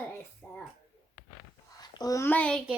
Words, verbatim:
했어요. 엄마에게